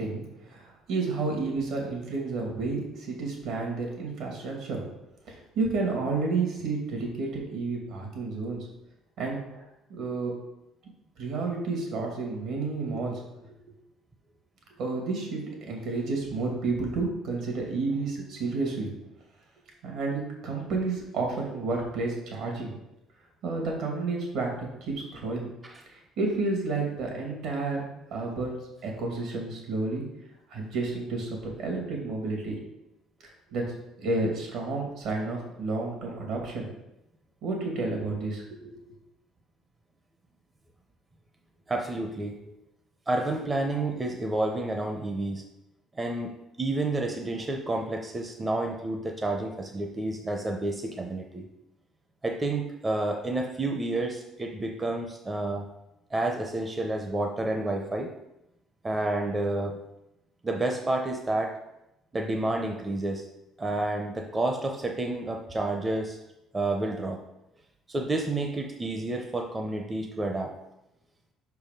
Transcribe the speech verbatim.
is how E Vs are influencing the way cities plan their infrastructure. You can already see dedicated E V parking zones and uh, priority slots in many malls. Uh, this shift encourages more people to consider E Vs seriously, and companies often workplace charging. Uh, the convenience factor keeps growing. It feels like the entire urban ecosystem slowly adjusting to support electric mobility. That's a strong sign of long-term adoption. What do you tell about this? Absolutely. Urban planning is evolving around E Vs, and even the residential complexes now include the charging facilities as a basic amenity. I think uh, in a few years it becomes uh, as essential as water and Wi Fi. And uh, the best part is that the demand increases and the cost of setting up chargers uh, will drop. So this make it easier for communities to adapt.